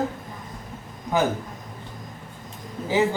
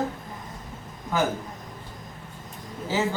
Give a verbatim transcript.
हल।